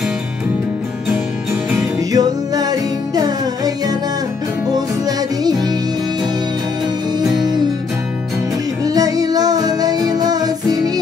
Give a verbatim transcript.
Yo'llaringda yana o'zlading